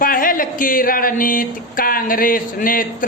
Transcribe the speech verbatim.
पहल किरण नीति कांग्रेस नेतृत्व